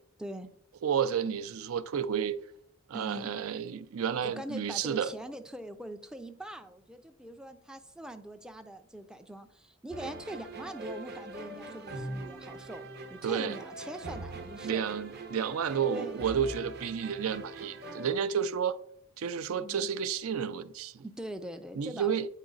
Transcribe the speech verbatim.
对，或者你是说退回呃原来铝制的，钱给退或者退一半。我觉得就比如说他四万多加的这个改装，你给人退两万多，我感觉人家说不定心里也好受。你退两千算哪回事？两两万多我都觉得不一定人家满意，人家就说就是说这是一个信任问题。对对对，你因为。